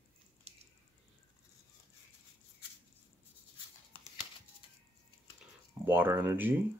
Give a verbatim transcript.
Water energy.